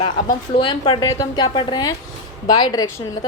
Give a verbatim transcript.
अब हम फ्लोएम पढ़ रहे हैं तो हम क्या पढ़ रहे हैं, बाई डायरेक्शनल, मतलब